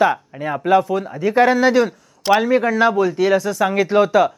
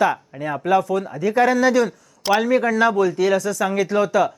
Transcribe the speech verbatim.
शकता आणि आपला फोन अधिकाऱ्यांना देऊन वाल्मिकांना बोलतील असं सांगितलं होतं.